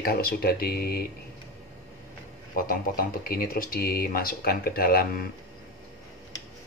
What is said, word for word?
Kalau sudah dipotong-potong begini terus dimasukkan ke dalam